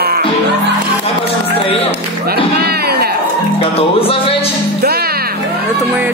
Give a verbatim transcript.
Как ваше настроение? Нормально. Готовы зажечь? Да. Это моя